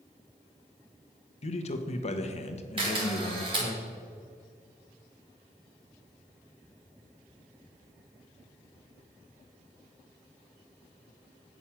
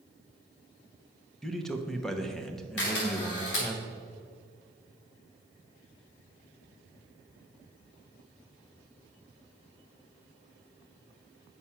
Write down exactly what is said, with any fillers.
Judy took me by the hand and led me along the path.